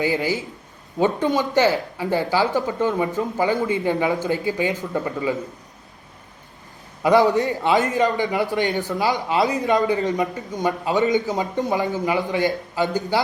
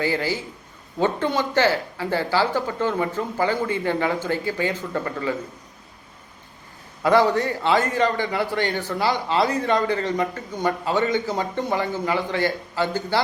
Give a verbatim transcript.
பெயரை ஒட்டுமொத்த அந்த தாழ்த்தப்பட்டோர் மற்றும் பழங்குடியினர் நலத்துறைக்கு பெயர் சூட்டப்பட்டுள்ளது. அதாவது ஆதி திராவிடர் நலத்துறை என்று சொன்னால் ஆதி திராவிடர்கள் மட்டும் அவர்களுக்கு மட்டும் வழங்கும் நலத்துறை, அதுக்கு தான்